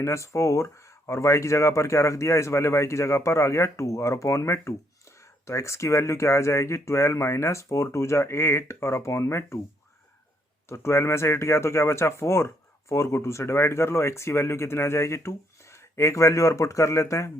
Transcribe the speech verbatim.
Minus four और Y की जगह पर क्या रख दिया, इस वाले वाई की जगह पर आ गया टू और अपॉन में टू। तो एक्स की वैल्यू क्या आ जाएगी, ट्वेल्व माइनस फोर टू जा एट और अपॉन में टू। तो ट्वेल्व में से एट गया तो क्या बचा फोर, फोर को टू से डिवाइड कर लो, एक्स की वैल्यू कितनी आ जाएगी टू। एक वैल्यू और पुट कर लेते हैं,